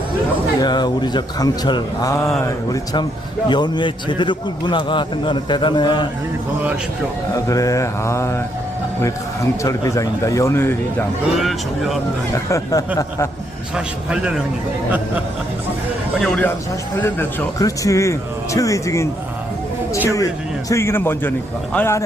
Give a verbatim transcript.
야, 우리 저 강철, 아, 우리 참 연휴에 제대로 끌고 나가던 거는 대단해. 건강하십시오. 아, 그래, 아, 우리 강철 회장입니다. 연휴 회장. 늘 존경합니다. 사십팔 년 형님. 형님, 우리 한 사십팔 년 됐죠? 그렇지. 어... 최후의 증인. 최후의 증인. 최후의 증인 먼저니까. 아니, 아니.